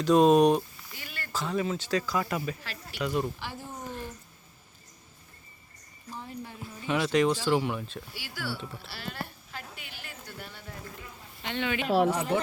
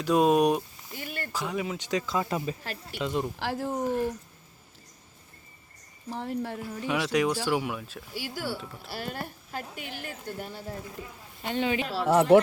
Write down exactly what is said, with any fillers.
ಇದು ಕಾಲೆ ಮುಂಚಿತೆ ಕಾಟಂಬೆ ತಜರು ಅದು ಮಾವಿನ ಮರ ನೋಡಿ ಹಳತೆ ವಸ್ತು ರೋಮಳಂಚೆ ಇದು ಹಟ್ಟಿ ಇಲ್ಲಿ ಇತ್ತು ದನದ ಹಟ್ಟಿ ಅಲ್ಲಿ ನೋಡಿ